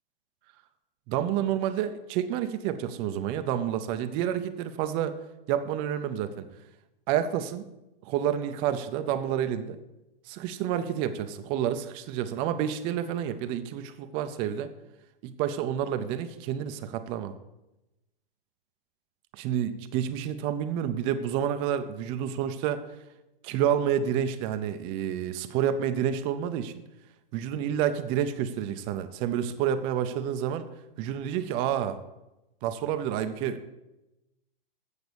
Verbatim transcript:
Dumbbell'la normalde çekme hareketi yapacaksın o zaman ya, dumbbell'la sadece. Diğer hareketleri fazla yapmanı önermem zaten. Ayaktasın. Kolların ilk karşıda. Dumbbell'lar elinde. Sıkıştırma hareketi yapacaksın. Kolları sıkıştıracaksın. Ama beşlilerle falan yap. Ya da iki buçukluk varsa evde. İlk başta onlarla bir dene ki kendini sakatlama. Şimdi geçmişini tam bilmiyorum. Bir de bu zamana kadar vücudun sonuçta kilo almaya dirençli, hani e, spor yapmaya dirençli olmadığı için vücudun illaki direnç gösterecek sana. Sen böyle spor yapmaya başladığın zaman vücudun diyecek ki aa, nasıl olabilir? Aybüke